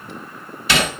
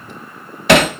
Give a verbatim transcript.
(no speech)